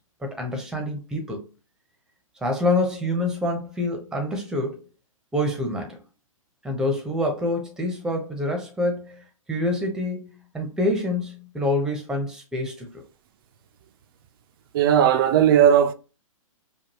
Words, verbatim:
but understanding people. So, as long as humans want to feel understood, voice will matter. And those who approach this work with respect, curiosity, and patience will always find space to grow. Yeah, another layer of